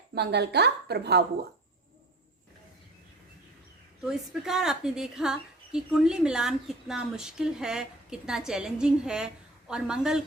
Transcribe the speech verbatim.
मंगल का प्रभाव हुआ। तो इस प्रकार आपने देखा कि कुंडली मिलान कितना मुश्किल है, कितना चैलेंजिंग है, और मंगल